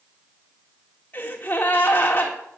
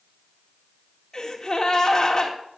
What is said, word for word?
(no speech)